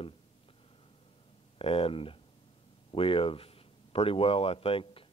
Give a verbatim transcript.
And we have pretty well, I think,